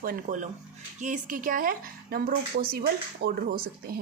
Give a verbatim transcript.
One column. ये इसके क्या है, नंबर ऑफ पॉसिबल ऑर्डर हो सकते हैं।